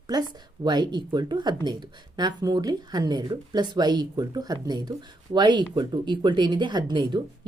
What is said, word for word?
Plus Y equal to ಹದಿನೈದು. ನಾಲ್ಕು ಮೂರಲಿ ಹನ್ನೆರಡು ಪ್ಲಸ್ ವೈ ಈಕ್ವಲ್ ಟು ಹದಿನೈದು. Y equal to equal to ಏನಿದೆ ಹದಿನೈದು.